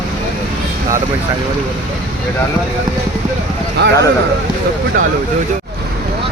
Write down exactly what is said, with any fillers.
आठ बजे साढ़े वाली बोल डालो डालो डालो सब कुछ डालो जो जो